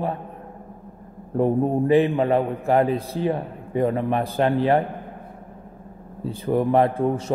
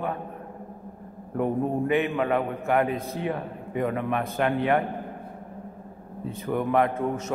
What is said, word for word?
lo nu nei malau e kalesia pe ona masani ai ni so ma tu